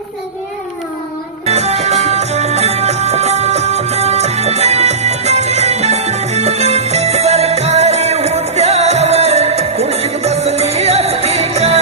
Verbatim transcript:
(no speech)